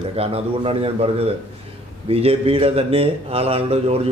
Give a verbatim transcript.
കാരണം അതുകൊണ്ടാണ് ഞാൻ പറഞ്ഞത് ബി ജെ പിയുടെ തന്നെ ആളാണല്ലോ ജോർജ്